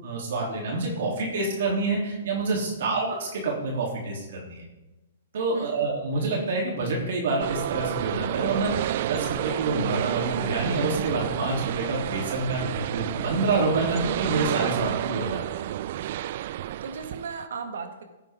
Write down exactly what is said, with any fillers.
अ, स्वाद लेना है, मुझे कॉफ़ी टेस्ट करनी है या मुझे स्टारबक्स के कप में कॉफ़ी टेस्ट करनी है। तो हुँ। अ, मुझे लगता है कि बजट कई बार इस तरह से हो जाता है वरना दस रुपए की वो अ, वो बिरयानी है उसके बाद पाँच रुपए का बेसन का लड्डू, पंद्रह रुपए में तो मेरे सारे सवाल पूरे हो जाते हैं। तो जैसे मैं आप बात कर